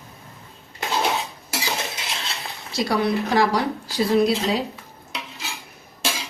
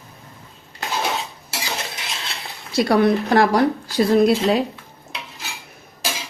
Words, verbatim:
Chicken पण आपण शिजवून घेतलंय.